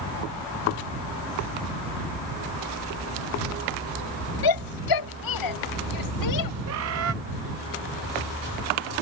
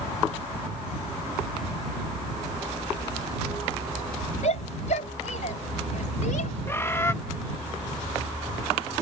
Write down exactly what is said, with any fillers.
(no speech)